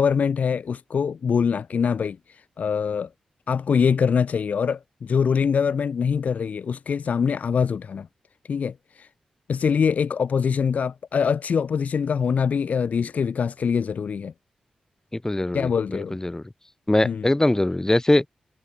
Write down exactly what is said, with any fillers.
Government है उसको बोलना कि ना भाई, अ, आपको ये करना चाहिए, और जो रूलिंग गवर्नमेंट नहीं कर रही है उसके सामने आवाज उठाना। ठीक है। इसीलिए एक ऑपोजिशन का, अ- अच्छी ऑपोजिशन का होना भी अ, देश के विकास के लिए जरूरी है। बिल्कुल क्या जरूरी, बोलते हो? बिल्कुल जरूरी। मैं हम्म। एकदम जरूरी। जैसे